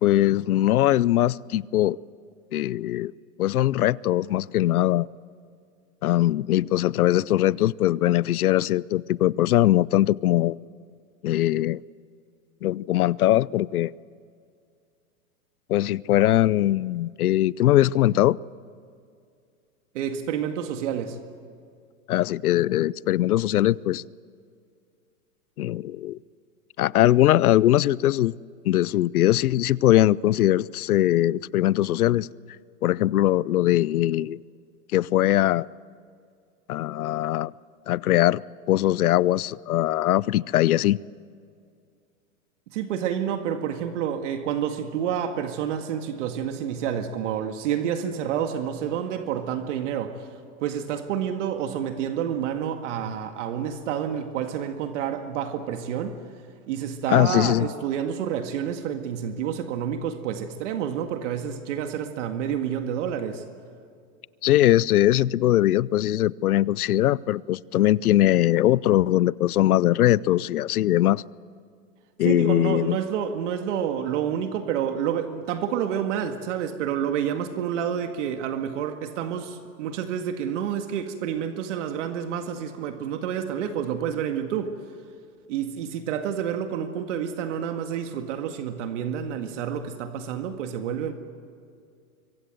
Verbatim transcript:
Pues no es más tipo, eh, pues son retos más que nada. Am, y pues a través de estos retos, pues beneficiar a cierto tipo de personas, no tanto como eh, lo que comentabas, porque pues si fueran, eh, ¿qué me habías comentado? Experimentos sociales. Ah, sí, eh, eh, experimentos sociales, pues mm, a- alguna, algunas ciertas de sus, de sus videos sí, sí podrían considerarse experimentos sociales. Por ejemplo, lo, lo de eh, que fue a a, a crear pozos de aguas a África y así. Sí, pues ahí no, pero por ejemplo, eh, cuando sitúa a personas en situaciones iniciales, como los cien días encerrados en no sé dónde por tanto dinero, pues estás poniendo o sometiendo al humano a, a un estado en el cual se va a encontrar bajo presión y se Ah, sí, sí, está sí. estudiando sus reacciones frente a incentivos económicos pues extremos, ¿no? Porque a veces llega a ser hasta medio millón de dólares. Sí, este, ese tipo de videos pues sí se podrían considerar, pero pues también tiene otros donde pues son más de retos y así y demás. Sí, digo, no, no Eh, es lo, no es lo, lo único, pero lo ve- tampoco lo veo mal, ¿sabes? Pero lo veía más por un lado de que a lo mejor estamos muchas veces de que no, es que experimentos en las grandes masas y es como, de, pues no te vayas tan lejos, lo puedes ver en YouTube. Y, y si tratas de verlo con un punto de vista no nada más de disfrutarlo, sino también de analizar lo que está pasando, pues se vuelve